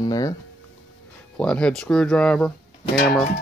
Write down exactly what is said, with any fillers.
in there. Flathead screwdriver, hammer,